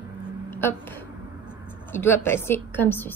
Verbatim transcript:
Hop, il doit passer comme ceci.